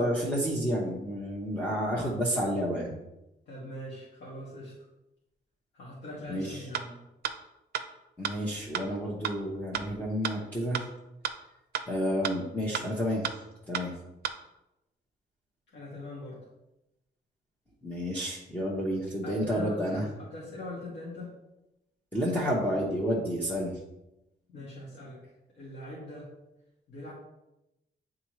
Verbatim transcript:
في اللذيذ يعني، اخد بس على اللعبة يعني. طب ماشي خلاص قشطة. هحط لك لاعب في دماغي ماشي. اهو. ماشي وانا برضو يعني بجمع كده. آم، ماشي انا تمام. تمام. انا تمام برضه. ماشي يلا بينا، تبدأ انت ابدا ولا انا ابدأ ولا انا؟ ابدا اسئله ولا تبدا انت؟ اللي انت حابه عادي، ودي اسألني. ماشي هسألك. اللاعب ده بيلعب